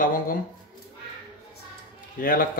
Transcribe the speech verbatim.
లవంగం, ఏలక్క,